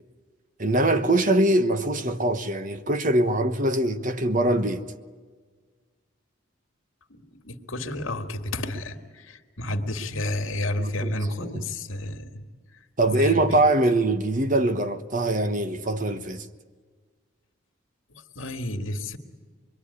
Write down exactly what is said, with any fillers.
انما الكشري ما فيهوش نقاش، يعني الكشري معروف لازم يتاكل بره البيت. الكشري اه كده كده محدش يعرف يعمله خالص آه، طب ايه زي البيت. المطاعم الجديده اللي جربتها يعني الفتره اللي فاتت؟ والله لسه